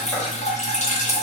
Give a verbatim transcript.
(no speech)